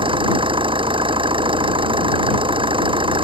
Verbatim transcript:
(no speech)